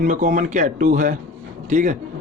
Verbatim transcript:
इनमें कॉमन क्या है, टू है, ठीक है।